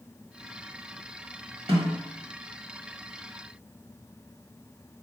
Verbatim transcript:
(no speech)